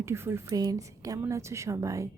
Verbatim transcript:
Beautiful friends, কেমন আছো সবাই?